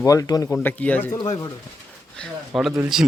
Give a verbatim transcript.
বল tone কোনটা কি আছে? চল ভাই ফটো ফটো তুলছি।